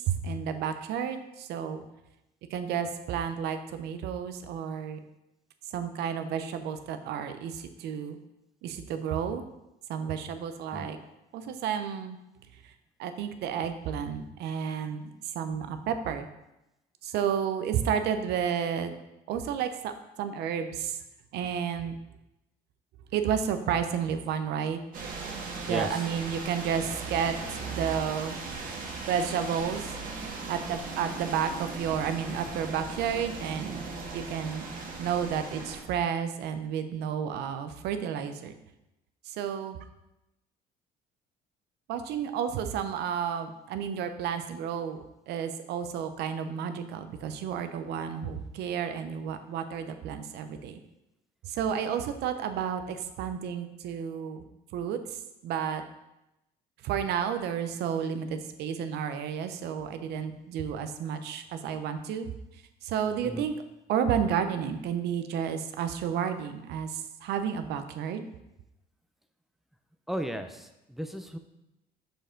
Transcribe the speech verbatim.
in the backyard. So you can just plant like tomatoes or some kind of vegetables that are easy to easy to grow. Some vegetables like also some, I think the eggplant and some uh, pepper. So it started with also like some, some herbs, and it was surprisingly fun, right? Yeah, I Yes. mean you can just get the vegetables at the at the back of your, I mean at your backyard, and you can know that it's fresh and with no uh, fertilizer. So watching also some uh, I mean your plants grow is also kind of magical because you are the one who care and you wa- water the plants every day. So I also thought about expanding to fruits, but for now there is so limited space in our area, so I didn't do as much as I want to. So do you Mhm. think urban gardening can be just as rewarding as having a backyard? Oh, yes. This is